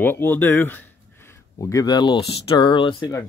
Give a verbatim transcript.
What we'll do, we'll give that a little stir. Let's see if I can